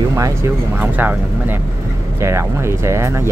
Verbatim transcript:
xíu máy xíu nhưng mà không sao nha mấy anh em. Chè rỗng thì sẽ nó